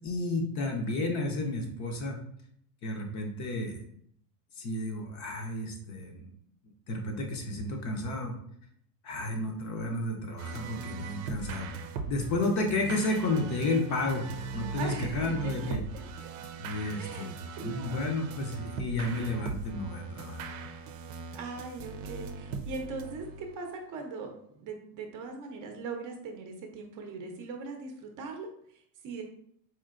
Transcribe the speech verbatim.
Y también a veces mi esposa, que de repente sí digo: "Ay, este", de repente que si me siento cansado, ay, no traigo ganas de trabajar porque bien cansado. Después no te quejes, eh, cuando te llegue el pago, no te andes quejando de que, este, bueno, pues, y ya me levanto y me voy a trabajar. Ay, okey. Y entonces, ¿qué pasa cuando de de todas maneras logras tener ese tiempo libre? ¿Sí logras disfrutarlo? ¿Sí